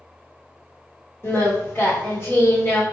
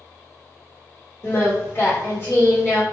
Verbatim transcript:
Mocha and Tino.